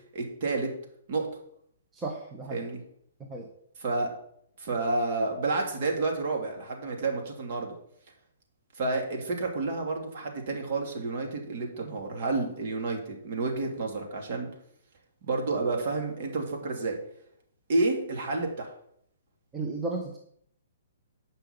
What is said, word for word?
التالت نقطه. صح، ده حقيقي. فاهمني؟ ده حقيقي. ف فبالعكس ده دلوقتي رابع لحد ما يتلاقي ماتشات النهارده. فالفكره كلها برضو في حد تاني خالص، اليونايتد اللي بتنهار. هل اليونايتد من وجهة نظرك، عشان برضو ابقى فاهم انت بتفكر ازاي، ايه الحل بتاعها؟ الإدارة